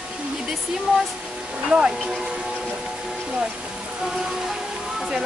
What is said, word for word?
y decimos Loi. Loi.